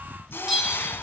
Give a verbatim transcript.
(no speech)